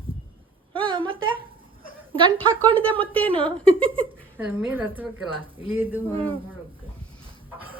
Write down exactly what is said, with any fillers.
ಹಾ ಮತ್ತೆ ಗಂಟು ಹಾಕೊಂಡಿದ್ದೆ ಮತ್ತೇನು ಮೇಲೆ ಹತ್ಬೇಕಲ್ಲ ಇಳಿಯೋದು